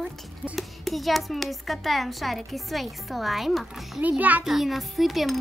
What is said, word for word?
Сейчас мы скатаем шарик из своих слаймов. Ребята, и насыпем